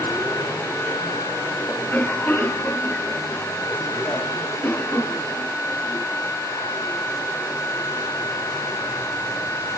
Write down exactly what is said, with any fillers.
(no speech)